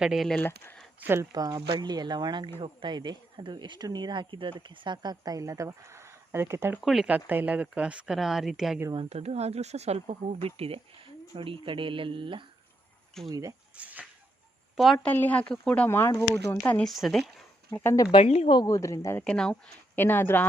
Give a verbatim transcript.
ಕಡೆಯಲ್ಲೆಲ್ಲ ಸ್ವಲ್ಪ ಬಳ್ಳಿ ಎಲ್ಲ ಒಣಗಿ ಹೋಗ್ತಾ ಇದೆ. ಅದು ಎಷ್ಟು ನೀರು ಹಾಕಿದರೂ ಅದಕ್ಕೆ ಸಾಕಾಗ್ತಾ ಇಲ್ಲ ಅಥವಾ ಅದಕ್ಕೆ ತಡ್ಕೊಳ್ಳಿಕ್ಕಾಗ್ತಾ ಇಲ್ಲ, ಅದಕ್ಕೋಸ್ಕರ ಆ ರೀತಿ ಆಗಿರುವಂಥದ್ದು. ಆದರೂ ಸಹ ಸ್ವಲ್ಪ ಹೂ ಬಿಟ್ಟಿದೆ ನೋಡಿ, ಈ ಕಡೆಯಲ್ಲೆಲ್ಲ ಹೂವಿದೆ. ಪಾಟಲ್ಲಿ ಹಾಕಿ ಕೂಡ ಮಾಡ್ಬೋದು ಅಂತ ಅನ್ನಿಸ್ತದೆ, ಯಾಕಂದರೆ ಬಳ್ಳಿ ಹೋಗೋದ್ರಿಂದ ಅದಕ್ಕೆ ನಾವು ಏನಾದರೂ